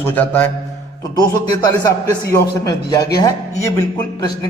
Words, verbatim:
हो जाता है। तो दो सौ तैंतालीस आपके सी ऑप्शन में दिया गया है, ये बिल्कुल प्रश्न